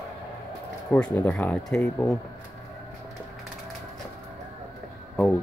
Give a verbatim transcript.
Of course, another high table. Old